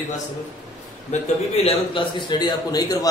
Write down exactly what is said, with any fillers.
मैं कभी भी इलेवेंथ क्लास की स्टडी आपको नहीं करवा